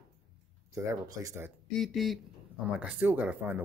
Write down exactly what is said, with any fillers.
So that replaced that deet deet. I'm like, I still got to find the